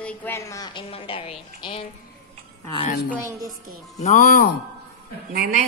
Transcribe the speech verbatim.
Grandma in Mandarin, and she's playing this game. No.